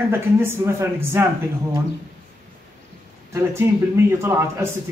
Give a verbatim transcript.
عندك النسبة مثلا اكزامبل هون ثلاثين بالمية طلعت اسيتيك